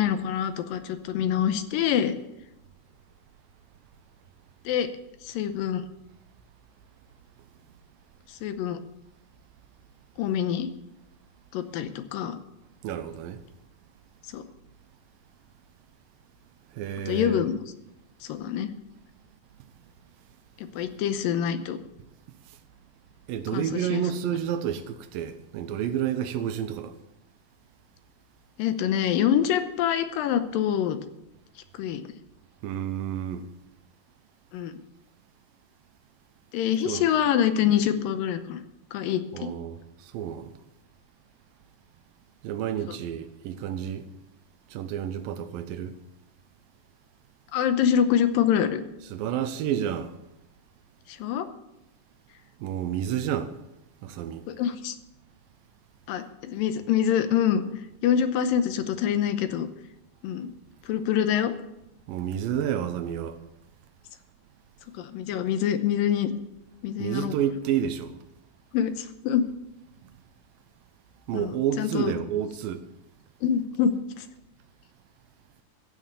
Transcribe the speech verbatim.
ないのかなとかちょっと見直して、で、水分、水分多めに取ったりとか、なるほどね。そう。あと油へ分もそうだね。やっぱ一定数ないとえ。え、ど乾れぐ燥らしいのやすくなる。数字だと低くて、何どれぐらいが標準とかなの？えっとね、よんじゅっパーセント以下だと低いね。うーん。うん。で、皮そう脂はだいたいにじゅっパーセントぐらいかな。がいいっなんだ。ああ、て。そうなんだ。じゃあ毎そう。日いい感じ、ちゃんとよんじゅっパーセント超えてる？あ、私ろくじゅっパーセントぐらいあるよ。素晴らしいじゃん。でしょ。もう水じゃん、あさみ。うあ、水、水、うん。よんじゅっパーセントちょっと足りないけど、うん。プルプルだよ。もう水だよ、あさみは。そ、そうか。じゃあ水、水に、水にな水ろうかと言っていいでしょ。な。うんもう うん、ちゃん オーツー だよ、と、オーツー。うん